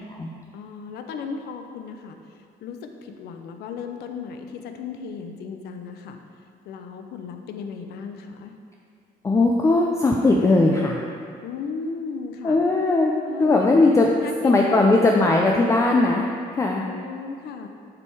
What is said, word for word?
อ๋อ แล้วตอนนั้นพอคุณน่ะค่ะรู้สึกผิดหวัง แล้วก็เริ่มต้นใหม่ที่จะทุ่มเทอย่างจริงจังอะค่ะ แล้วผลลัพธ์เป็นยังไงบ้างคะ? อ๋อ ก็สอบติดเลยค่ะ อืม คเอ่ะ อ เออ คือแบบไม่มีจด น่าเกสียดมัยาย ก่อนมีจดหมายมาที่บ้านนะ ค่ะ อืม ค่ะ